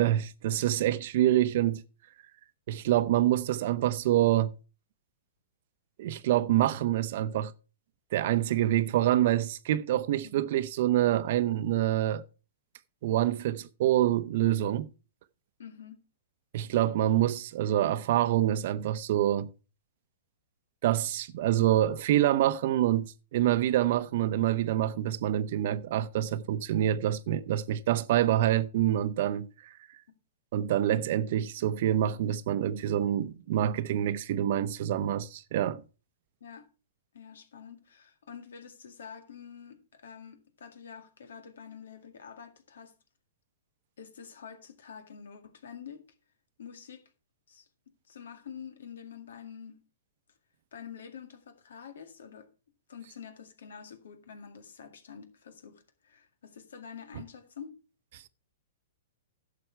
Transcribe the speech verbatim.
Das ist echt schwierig und ich glaube, man muss das einfach so, ich glaube, machen ist einfach der einzige Weg voran, weil es gibt auch nicht wirklich so eine, eine One-Fits-All-Lösung. Mhm. Ich glaube, man muss, also Erfahrung ist einfach so, das, also Fehler machen und immer wieder machen und immer wieder machen, bis man irgendwie merkt, ach, das hat funktioniert, lass mich, lass mich das beibehalten und dann und dann letztendlich so viel machen, bis man irgendwie so einen Marketing-Mix, wie du meinst, zusammen hast. Ja. Ja, ja, spannend. Und würdest du sagen, ähm, da du ja auch gerade bei einem Label gearbeitet hast, ist es heutzutage notwendig, Musik zu machen, indem man bei einem, bei einem Label unter Vertrag ist? Oder funktioniert das genauso gut, wenn man das selbstständig versucht? Was ist da deine Einschätzung?